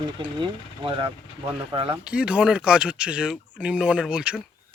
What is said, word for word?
নিয়ে আমরা বন্ধ করালাম। কি ধরনের কাজ হচ্ছে যে নিম্নমানের বলছেন?